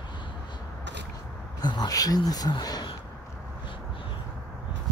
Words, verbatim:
Машины там.